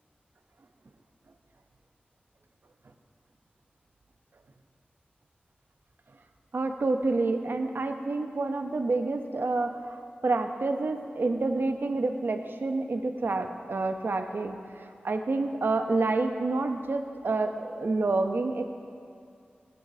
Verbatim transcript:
Uh, totally. And I think one of the biggest uh, practices integrating reflection into track, uh, tracking. I think uh, like not just uh, logging